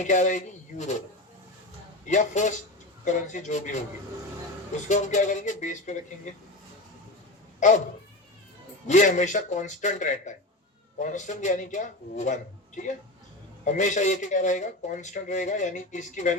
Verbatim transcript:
क्या रहेगी, यूरो। या फर्स्ट करेंसी जो भी होगी उसको हम क्या करेंगे, बेस पे रखेंगे। अब ये हमेशा कांस्टेंट रहता है, कांस्टेंट यानी क्या, वन, ठीक है। हमेशा ये क्या रहेगा, कांस्टेंट रहेगा, यानी इसकी वैल्यू